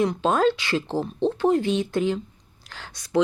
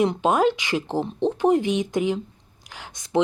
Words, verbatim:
пальчиком у повітрі.